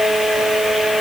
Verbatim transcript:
(no speech)